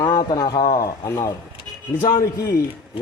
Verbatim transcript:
సనాతనః అన్నారు. నిజానికి